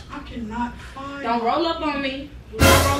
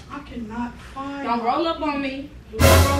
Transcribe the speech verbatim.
I cannot find. Don't roll up on me. Do not roll